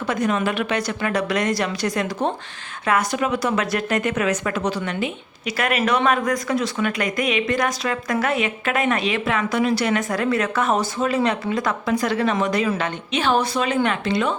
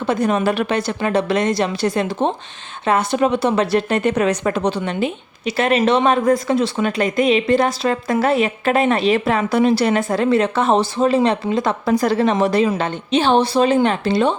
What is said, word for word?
పదిహేను వందల రూపాయలు చొప్పున డబ్బులని జమ చేసేందుకు రాష్ట్ర ప్రభుత్వం బడ్జెట్ని అయితే ప్రవేశపెట్టబోతుందండి. ఇక రెండవ మార్గదర్శకం చూసుకున్నట్లయితే ఏపీ రాష్ట్ర వ్యాప్తంగా ఎక్కడైనా ఏ ప్రాంతం నుంచి అయినా సరే మీరు యొక్క హౌస్ హోల్డింగ్ మ్యాపింగ్లో తప్పనిసరిగా నమోదై ఉండాలి. ఈ హౌస్ హోల్డింగ్ మ్యాపింగ్లో